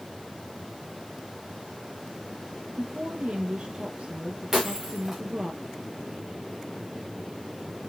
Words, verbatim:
Before the English topsoil could cast in with the rock,